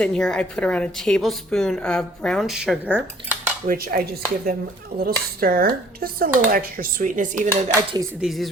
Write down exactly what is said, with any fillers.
In here, I put around a tablespoon of brown sugar, which I just give them a little stir, just a little extra sweetness, even though I tasted these. These